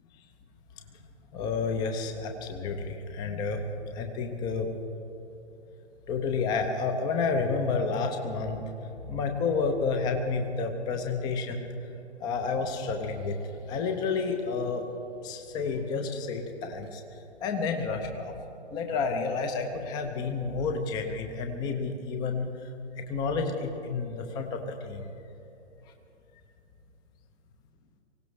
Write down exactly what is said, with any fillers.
Uh, yes, absolutely. And uh, I think uh, totally. I, uh, when I remember last month, my coworker helped me with the presentation uh, I was struggling with. I literally uh, say just said thanks and then rushed off. Later, I realized I could have been more genuine and maybe even acknowledged it in the front of the team.